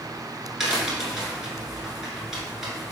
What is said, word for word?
(no speech)